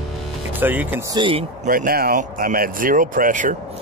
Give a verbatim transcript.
So you can see right now I'm at zero pressure.